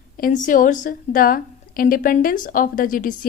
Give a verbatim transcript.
ensures the independence of the judiciary